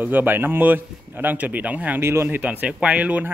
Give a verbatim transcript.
G bảy năm mươi nó đang chuẩn bị đóng hàng đi luôn thì Toàn sẽ quay luôn